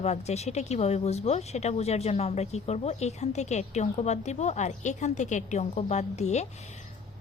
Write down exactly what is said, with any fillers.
ভাগ যায় সেটা কিভাবে বুঝবো, সেটা বোঝার জন্য আমরা কি করব, এখান থেকে একটি অঙ্ক বাদ দিব আর এখান থেকে একটি অঙ্ক বাদ দিয়ে